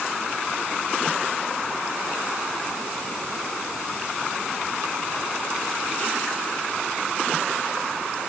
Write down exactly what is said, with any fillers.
(no speech)